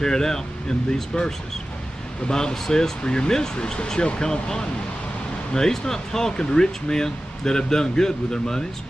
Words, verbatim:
carried out in these verses. The Bible says, for your ministries that shall come upon you. Now, he's not talking to rich men that have done good with their monies.